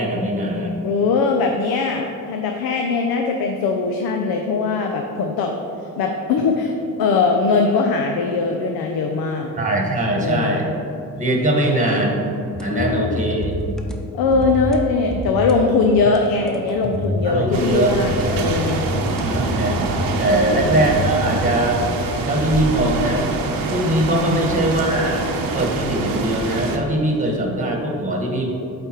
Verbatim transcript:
เออแบบเนี้ยทันตแพทย์เนี่ยน่าจะเป็นโซลูชันเลยเพราะว่าแบบผลตอบแบบเออเงินก็หาไปเยอะด้วยนะเยอะมากใช่ใช่ใช่เรียนก็ไม่นานอันนั้นโอเคเออเนอะเนี่ยแต่ว่าลงทุนเยอะไงตรงนี้ลงทุนเยอะเยอะแต่แรกๆก็อาจจะแล้วที่พี่บอกนะพวกนี้ก็ไม่ใช่ว่าเปิดที่ติดอย่างเดียวนะแล้วที่พี่เคยสัมภาษณ์พวกหมอที่พี่